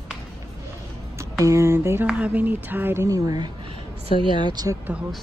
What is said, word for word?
and they don't have any tied anywhere. So yeah, I checked the whole